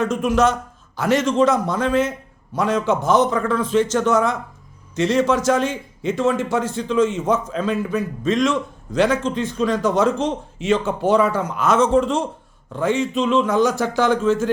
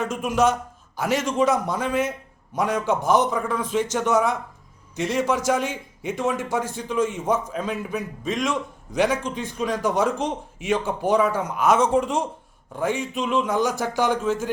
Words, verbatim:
అడ్డుతుందా అనేది కూడా మనమే మన యొక్క భావ ప్రకటన స్వేచ్ఛ ద్వారా తెలియపరచాలి. ఎటువంటి పరిస్థితుల్లో ఈ వక్ఫ్ అమెండ్మెంట్ బిల్లు వెనక్కు తీసుకునేంత వరకు ఈ యొక్క పోరాటం ఆగకూడదు. రైతులు నల్ల చట్టాలకు వ్యతిరేక